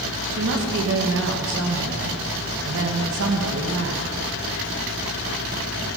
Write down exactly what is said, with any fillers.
She must be going out somewhere. Then somebody will laugh.